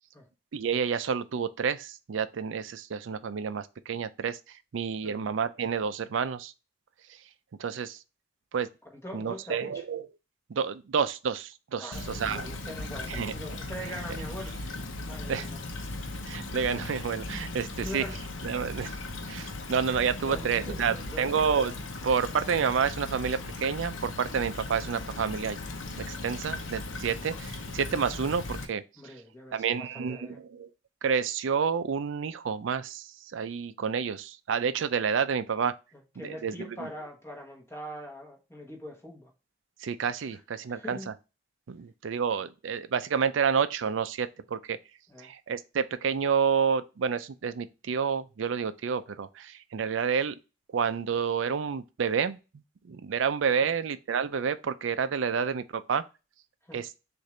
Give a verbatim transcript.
Y ella ya solo tuvo tres, ya ten esa es ya es una familia más pequeña, tres. Mi her mamá tiene dos hermanos. Entonces, pues, ¿Cuánto? no ¿dos sé, abuelos? do dos, dos, Ah, dos, o sea, entonces usted le ganó, usted le gana a mi abuelo. Vale, vale. le ganó mi abuelo. Este, sí, Claro. no, no, no, ya tuvo tres. O sea, tengo por parte de mi mamá es una familia pequeña, por parte de mi papá es una pa familia extensa de siete, siete más uno, porque Hombre, debe ser también bastante grande. creció un hijo más ahí con ellos. Ah, de hecho, de la edad de mi papá, de Tienes desde tío para para montar un equipo de fútbol. sí, casi, casi me alcanza. Mm, te digo, eh, básicamente eran ocho, no siete, porque Sí. este pequeño, bueno, es, es mi tío, yo lo digo tío, pero en realidad él, cuando era un bebé, era un bebé, literal bebé, porque era de la edad de mi papá, es,